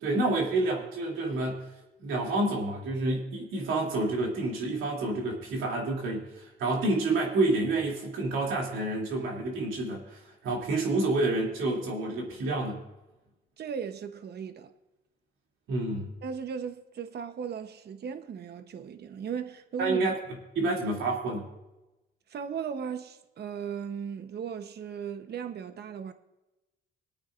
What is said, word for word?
对，那我也可以两，就是叫什么两方走嘛，就是一一方走这个定制，一方走这个批发都可以。然后定制卖贵一点，愿意付更高价钱的人就买那个定制的，然后平时无所谓的人就走我这个批量的。这个也是可以的。嗯，但是就是就发货的时间可能要久一点了，因为如果那应该一般怎么发货呢？发货的话，嗯、如果是量比较大的话。